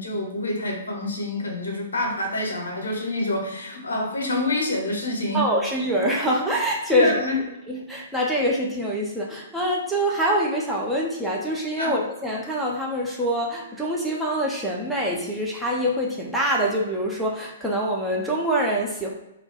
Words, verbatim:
就不会太放心，可能就是爸爸带小孩就是一种呃非常危险的事情。哦，是育儿啊，确实，那这个是挺有意思的啊。就还有一个小问题啊，就是因为我之前看到他们说中西方的审美其实差异会挺大的，就比如说可能我们中国人喜欢